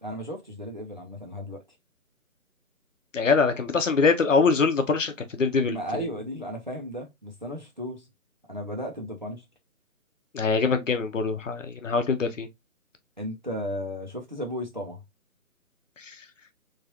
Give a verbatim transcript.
انا ما شفتش داريد ايفل عامه لحد دلوقتي. يا جدع ده كان اصلا بدايه اول زول ذا بانشر كان في دير ديفل. ما ايوه دي اللي انا فاهم ده، بس انا شفتوش. انا بدات بذا بانشر. هيعجبك جامد برضه، يعني حاول تبدا فيه. انت شفت ذا بويز طبعا؟